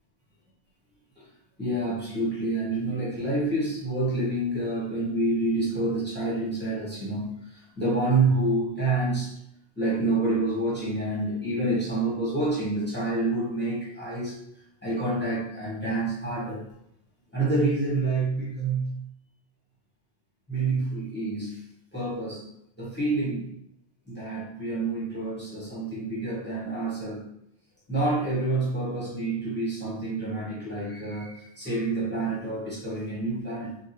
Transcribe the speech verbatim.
Yeah, absolutely. And you know, like life is worth living uh, when we rediscover the child inside us, you know, the one who danced like nobody was watching. And even if someone was watching, the child would make eyes, eye contact and dance harder. Another reason life becomes meaningful is purpose, the feeling that we are moving towards uh, something bigger than ourselves. Not everyone's purpose need to be something dramatic like uh, saving the planet or discovering a new planet.